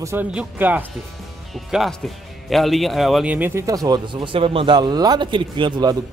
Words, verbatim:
Você vai medir o caster. O caster é, a linha, é o alinhamento entre as rodas. Você vai mandar lá naquele canto lá do